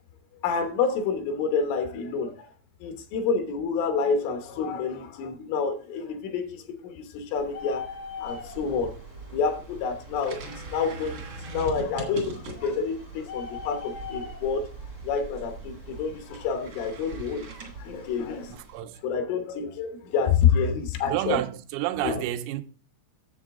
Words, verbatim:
And not even in the modern life alone, it's even in the rural lives and so many things. Now in the villages people use social media and so on. We have people that now it's now going it's now like I don't even think there's any place on the part of the world right now that they, they don't use social media. I don't know if, if there is, Of course. but I don't think that there is So long actually. as so long as there's in